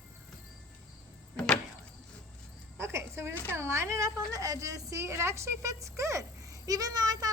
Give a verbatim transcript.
Okay, so we're just gonna line it up on the edges. See, it actually fits good. Even though I thought